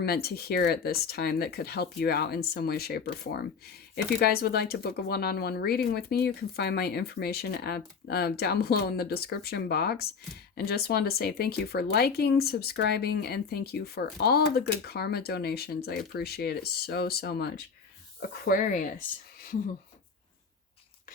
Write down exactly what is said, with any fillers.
meant to hear at this time that could help you out in some way, shape, or form. If you guys would like to book a one-on-one reading with me, you can find my information at uh, down below in the description box. And just wanted to say thank you for liking, subscribing, and thank you for all the good karma donations. I appreciate it so, so much. Aquarius.